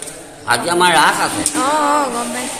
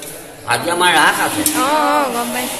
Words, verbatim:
আজি আমাৰ ৰাস আছে। অ গম পাইছো।